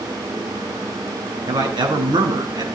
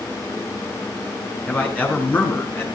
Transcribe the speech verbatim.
Have I ever murmured at